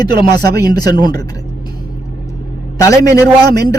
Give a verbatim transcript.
மகாசபை இன்று சென்று கொண்டிருக்கிறது. தலைமை நிர்வாகம் என்ற